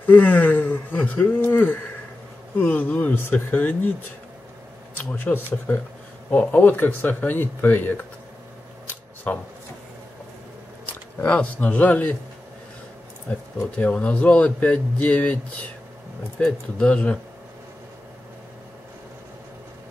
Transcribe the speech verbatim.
Ну, сохранить. Вот сейчас сохранить. О, а вот как сохранить проект сам. Раз, нажали. Вот я его назвал опять девять. Опять туда же.